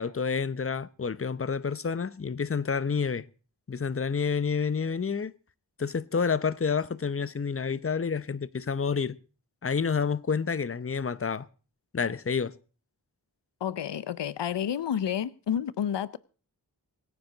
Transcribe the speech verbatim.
El auto entra, golpea a un par de personas y empieza a entrar nieve. Empieza a entrar nieve, nieve, nieve, nieve. Entonces toda la parte de abajo termina siendo inhabitable y la gente empieza a morir. Ahí nos damos cuenta que la nieve mataba. Dale, seguimos. Ok, ok. Agreguémosle un, un dato.